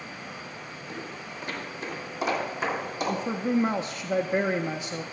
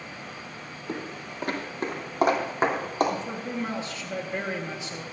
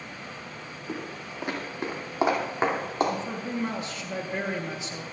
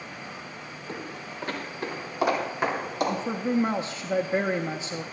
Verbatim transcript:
For whom else should I bury myself?